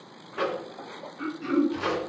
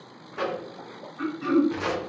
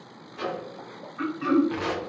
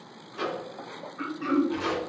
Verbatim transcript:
(no speech)